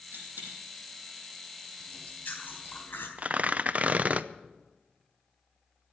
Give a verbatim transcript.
(no speech)